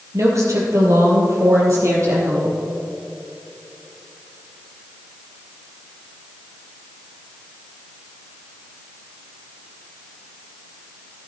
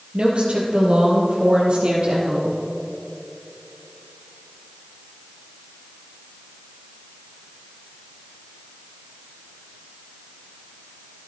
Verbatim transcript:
Noakes took the long, foreign-stamped envelope.